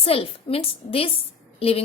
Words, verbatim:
self means this living